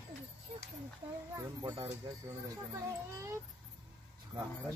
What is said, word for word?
शिवन पोटावर घ्या, शिवन घ्यायचं.